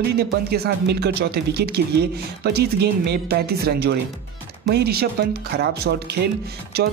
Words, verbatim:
कोहली ने पंत के साथ मिलकर चौथे विकेट के लिए पच्चीस गेंद में पैंतीस रन जोड़े। वहीं ऋषभ पंत खराब शॉट खेल